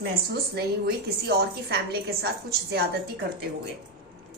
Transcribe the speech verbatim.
महसूस नहीं हुई किसी और की फैमिली के साथ कुछ ज्यादती करते हुए।